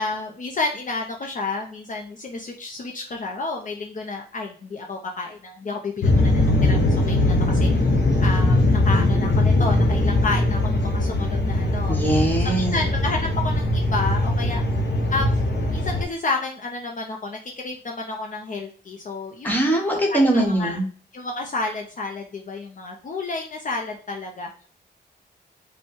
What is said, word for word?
Ah, minsan inaano ko siya, minsan sini-switch-switch ko siya. Oo, may linggo na, "Ay hindi ako kakain ng hindi ako bibili muna ng tiramisu ngayong ano kasi, um, naka-ano na ako nito, nakailang kain na ako nung mga sumunod na ano." So, minsan Yes. maghahanap ako ng iba o kaya, um, minsan kasi sa'kin ano naman ako, nagke-crave naman ako ng healthy. So, yung Ah, maganda kumakain ng naman mga 'yun. yung mga salad-salad, 'di ba, yung mga gulay na salad talaga.